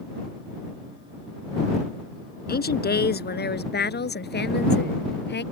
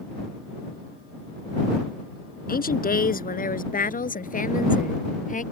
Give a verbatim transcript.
Ancient days when there was battles and famines and heck,